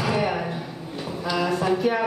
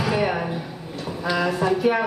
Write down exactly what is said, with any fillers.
a Santiago.